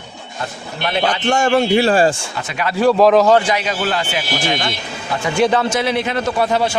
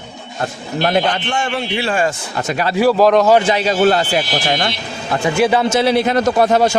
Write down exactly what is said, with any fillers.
মানে পাতলা এবং ঢিল হয়ে আছে। আচ্ছা, গাভীও বড় হওয়ার জায়গাগুলো আছে এক কথায় না? আচ্ছা, যে দাম চাইলেন এখানে তো কথা